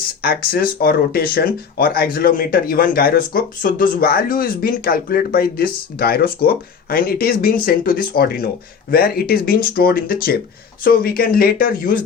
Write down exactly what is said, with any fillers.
axis or rotation or accelerometer, even gyroscope. So those value is being calculated by this gyroscope and it is being sent to this Arduino where it is being stored in the chip. So we can later use